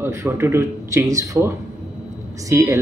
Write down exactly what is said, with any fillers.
if you want to do change for C L